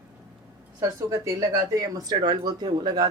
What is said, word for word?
सरसों का तेल लगाते हैं या मस्टर्ड ऑयल बोलते हैं वो लगाते